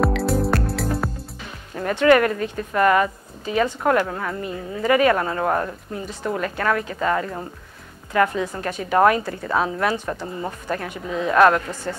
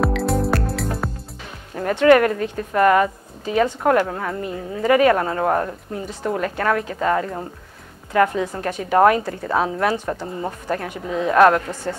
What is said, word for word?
Jag tror det är väldigt viktigt för att dels kolla på de här mindre delarna då, mindre storlekarna, vilket är liksom träflis som kanske idag inte riktigt används för att de ofta kanske blir överprocesserade.